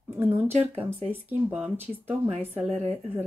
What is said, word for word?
nu încercăm să-i schimbăm, ci tocmai să le